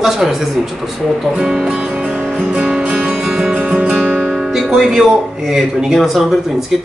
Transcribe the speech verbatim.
ガシャガシャせずにちょっとそーっと。で、小指を、えー、とに弦のサンフレットにつけて